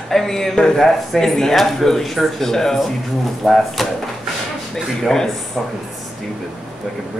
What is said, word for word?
I mean, that same night you go to Churchill and see Jules' last set. Thank you, you don't, it's fucking stupid. Like a